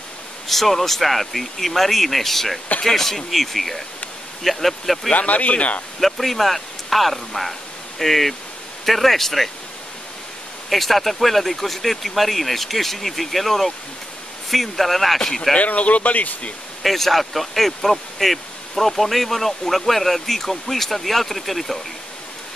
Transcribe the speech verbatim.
sono stati i Marines, che significa? La, la, la, prima, la Marina. La prima, la prima arma eh, terrestre è stata quella dei cosiddetti Marines, che significa che loro fin dalla nascita erano globalisti. Esatto, e, pro, e proponevano una guerra di conquista di altri territori.